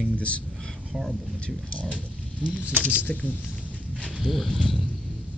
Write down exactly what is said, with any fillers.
This horrible material, horrible. Who uses this thick board?